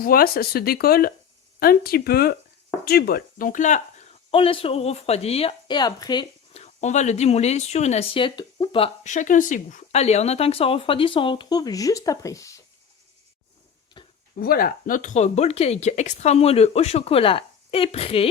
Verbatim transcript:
On voit, ça se décolle un petit peu du bol. Donc là, on laisse refroidir et après, on va le démouler sur une assiette ou pas, chacun ses goûts. Allez, en attendant que ça refroidisse, on retrouve juste après. Voilà, notre ball cake extra moelleux au chocolat est prêt.